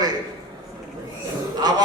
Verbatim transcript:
আবার